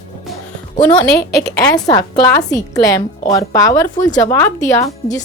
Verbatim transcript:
उन्होंने एक ऐसा क्लासी, क्लेम और पावरफुल जवाब दिया जिस